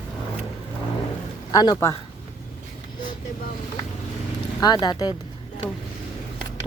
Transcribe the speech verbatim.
Ano pa? Dotted bamboo. Ah, dotted. Ito.